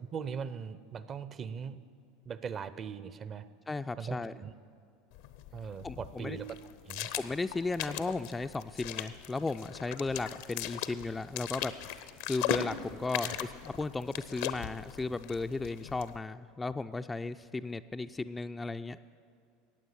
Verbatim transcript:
พวกนี้มัน มันต้องทิ้ง มันเป็นรายปีนี่ใช่ไหม? ใช่ครับ ใชมันต้อง ่ ทิ้ง เออ ผม หมดปผมไี ม่ได้ แล้วก็ทิ้ง ผมไม่ได้ซีเรียสนะ เพราะว่าผมใช้ สอง ซิมไง แล้วผมอะใช้เบอร์หลักอะเป็น eSIM อยู่แล้ว แล้วก็แบบ คือเบอร์หลักผมก็ ไป เอาพูดตรง ๆ ก็ไปซื้อมา ซื้อแบบเบอร์ที่ตัวเองชอบมา แล้วผมก็ใช้ซิมเน็ตเป็นอีกซิมหนึ่ง อะไรอย่างเงี้ย